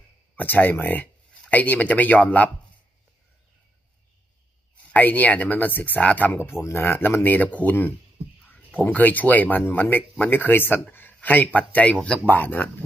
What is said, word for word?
มันใช่ไหมไอ้นี่มันจะไม่ยอมรับไอ้เนี่ยเนี่ยมันมาศึกษาทำกับผมนะแล้วมันเนรคุณผมเคยช่วยมันมันไม่มันไม่เคยให้ปัจจัยผมสักบาทนะ